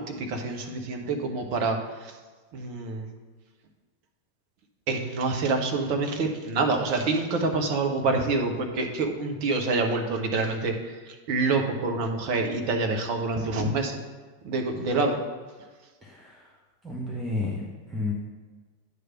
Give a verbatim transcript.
justificación suficiente como para mmm, eh, no hacer absolutamente nada. O sea, ¿a ti nunca te ha pasado algo parecido? Porque que un tío se haya vuelto literalmente loco por una mujer y te haya dejado durante unos meses de, de lado. Hombre, mm,